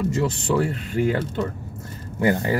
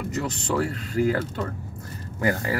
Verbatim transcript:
Yo soy realtor. Mira,